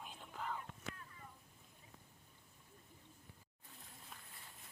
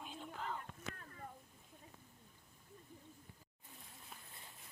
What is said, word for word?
May labaw.